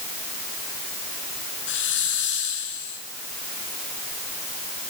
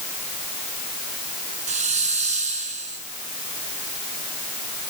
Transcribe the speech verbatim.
(no speech)